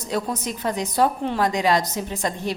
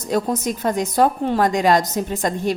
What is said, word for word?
eu consigo fazer só com madeirado sem precisar de